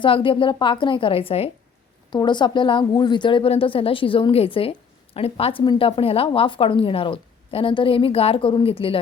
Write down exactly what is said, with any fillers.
अगदी आपल्याला पाक नाही करायचा आहे. थोडंसं आपल्याला गूळ वितळेपर्यंतच ह्याला शिजवून घ्यायचं आहे आणि पाच मिनटं आपण ह्याला वाफ काढून घेणार आहोत. त्यानंतर हे मी गार करून घेतलेलं